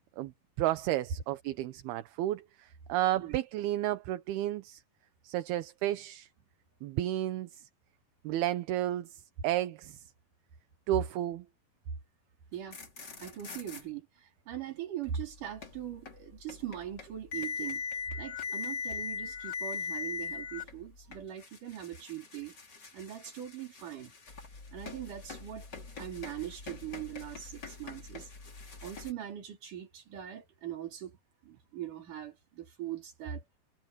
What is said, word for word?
uh, process of eating smart food. Uh, pick leaner proteins such as fish, beans, lentils, eggs, tofu. Yeah, I totally agree. And I think you just have to just mindful eating. Like I'm not telling you just keep on having the healthy foods, but like you can have a cheat day, and that's totally fine. And I think that's what I managed to do in the last six months is also manage a cheat diet and also, you know, have the foods that